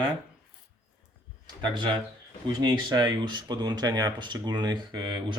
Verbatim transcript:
Także późniejsze już podłączenia poszczególnych urządzeń.